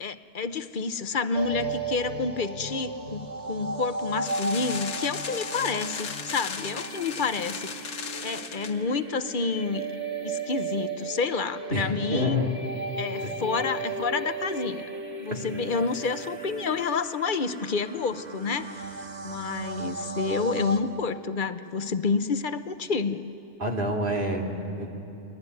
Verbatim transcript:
É, é difícil, sabe? Uma mulher que queira competir com, com um corpo masculino, que é o que me parece, sabe? É o que me parece. É, é muito, assim, esquisito, sei lá. Pra mim, é fora, é fora da casinha. Você, eu não sei a sua opinião em relação a isso, porque é gosto, né? Mas eu, eu não curto, Gabi. Vou ser bem sincera contigo. Ah, não, é.